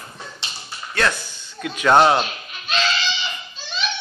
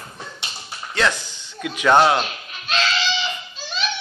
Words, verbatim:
Yes, good job.